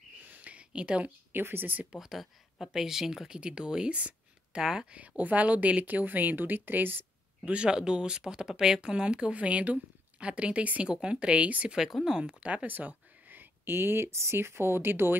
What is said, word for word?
Então, eu fiz esse porta-papel higiênico aqui de dois, tá? O valor dele que eu vendo de três, dos, dos porta-papel econômico eu vendo a trinta e cinco com três, se for econômico, tá, pessoal? E se for de dois,